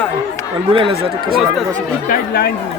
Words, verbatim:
Man, bulele zetu kwa sababu